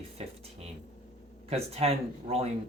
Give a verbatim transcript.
fifteen. Because ten rolling